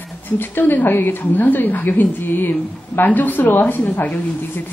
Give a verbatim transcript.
지금 측정된 가격이 정상적인 가격인지 만족스러워 하시는 가격인지